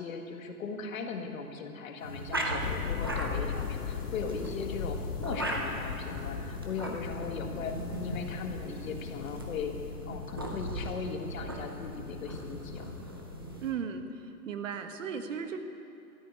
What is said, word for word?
些就是公开的那种平台上面，像小红书和抖音上面，会有一些这种陌生人的评论。我有的时候也会因为他们的一些评论会，哦，可能会稍微影响一下自己的一个心情。嗯，明白。所以其实这